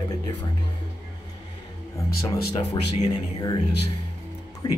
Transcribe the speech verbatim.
A bit different. Um, some of the stuff we're seeing in here is pretty